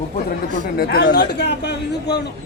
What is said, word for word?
முப்பத்தி ரெண்டு தொட்டு நேற்று